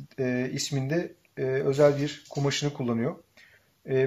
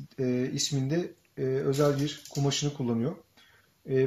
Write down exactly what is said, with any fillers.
e, isminde e, özel bir kumaşını kullanıyor. E,